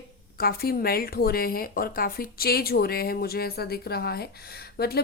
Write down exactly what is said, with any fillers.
काफ़ी मेल्ट हो रहे हैं और काफ़ी चेंज हो रहे हैं, मुझे ऐसा दिख रहा है। मतलब